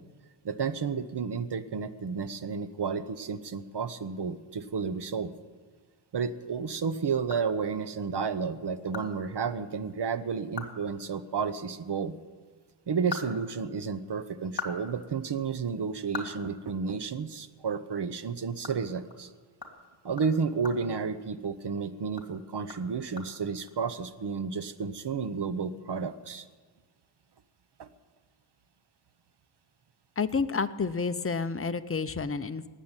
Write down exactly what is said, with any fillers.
The tension between interconnectedness and inequality seems impossible to fully resolve. But it also feels that awareness and dialogue, like the one we're having, can gradually influence how policies evolve. Maybe the solution isn't perfect control, but continuous negotiation between nations, corporations, and citizens. How do you think ordinary people can make meaningful contributions to this process beyond just consuming global products? I think activism, education, and